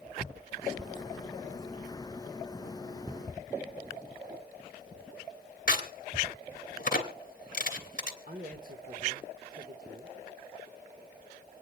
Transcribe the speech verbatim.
Ale co to?